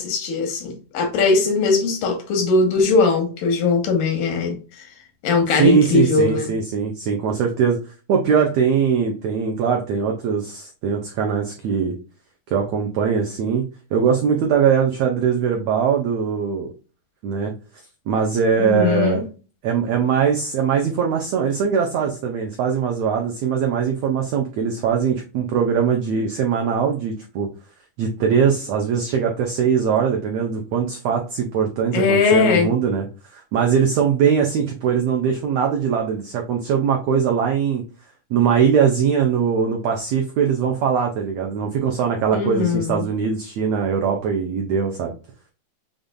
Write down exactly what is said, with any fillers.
assistir, assim, ah, pra esses mesmos tópicos do, do João, que o João também é, é um cara Sim, sim, incrível, sim, né? sim, sim, sim, com certeza. Pô, pior, tem, tem, claro, tem outros, tem outros canais que, que eu acompanho, assim. Eu gosto muito da galera do xadrez verbal, do, né? Mas é, Uhum. é, é mais, é mais informação. Eles são engraçados também, eles fazem uma zoada, assim, mas é mais informação, porque eles fazem, tipo, um programa de semanal de, tipo, de três, às vezes chega até seis horas, dependendo de quantos fatos importantes aconteceram no É, mundo, né? Mas eles são bem assim, tipo, eles não deixam nada de lado. Eles- Se acontecer alguma coisa lá em numa ilhazinha no, no Pacífico, eles vão falar, tá ligado? Não ficam só naquela coisa assim, Estados uhum. Unidos, China, Europa e, e deu, sabe?